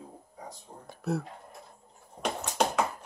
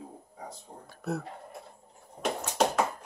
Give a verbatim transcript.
Password. Boo.